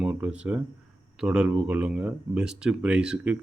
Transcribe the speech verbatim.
மோட்டர்ஸை தொடர்பு கொள்ளுங்கள். பெஸ்ட்டு ப்ரைஸுக்கு